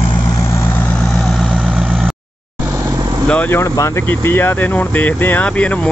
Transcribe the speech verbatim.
लो जी हुण बंद कीती आ ते इहनूं हुण देखदे आ भी इहनूं